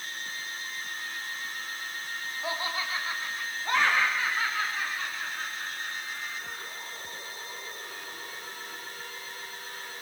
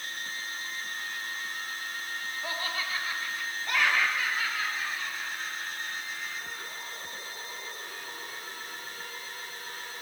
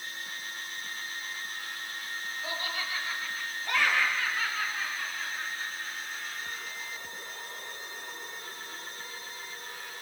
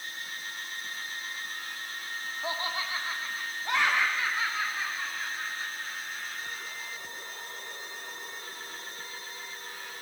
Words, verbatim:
(no speech)